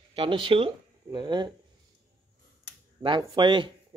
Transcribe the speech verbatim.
cho nó sướng nữa. Đang phê